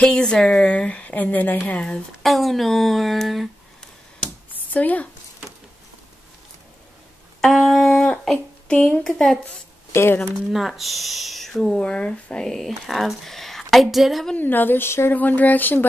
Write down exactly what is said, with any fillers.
Hazer, and then I have Eleanor. So yeah. Uh, I think that's it. I'm not sure if I have. I did have another shirt of One Direction, but